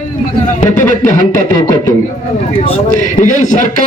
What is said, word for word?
ಪ್ರತಿ ವ್ಯಕ್ತಿ ಹಂತ ತಿಳ್ಕೊತೀನಿ. ಈಗ ಸರ್ಕಾರ